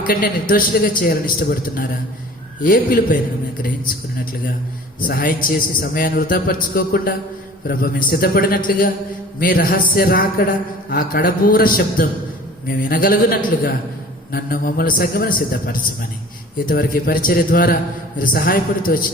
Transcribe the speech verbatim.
ఇక్కడనే నిర్దోషులుగా చేయాలని ఇష్టపడుతున్నారా? ఏ పిలుపైన మేము గ్రహించుకున్నట్లుగా సహాయం చేసి సమయాన్ని వృధాపరచుకోకుండా ప్రభు మేము సిద్ధపడినట్లుగా మీ రహస్య రాకడ ఆ కడపూర శబ్దం మేము వినగలుగునట్లుగా నన్ను మమ్మల్ని సంగమని సిద్ధపరచమని ఇంతవరకు ఈ పరిచర్య ద్వారా మీరు సహాయపడుతూ వచ్చిన